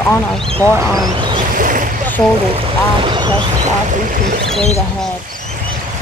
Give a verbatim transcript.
On our forearms, shoulders, ass, chest, back, reaching straight ahead.